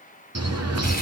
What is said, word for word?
(no speech)